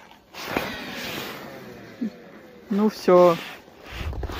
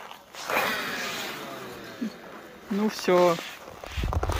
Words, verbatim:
Ну все.